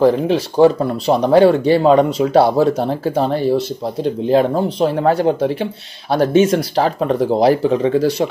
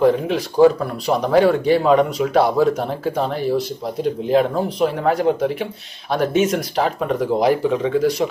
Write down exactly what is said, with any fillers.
இப்போ ரன்கள் ஸ்கோர் பண்ணணும். ஸோ அந்த மாதிரி ஒரு கேம் ஆடணும்னு சொல்லிட்டு அவர் தனக்கு தானே யோசிச்சு பார்த்துட்டு விளையாடணும். ஸோ இந்த மேட்சை பொறுத்த வரைக்கும் அந்த டீசன்ட் ஸ்டார்ட் பண்ணுறதுக்கு வாய்ப்புகள் இருக்குது. ஸோ